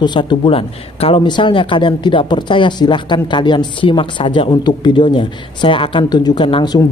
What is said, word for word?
satu bulan. Kalau misalnya kalian tidak percaya, silahkan kalian simak saja untuk videonya. Saya akan tunjukkan langsung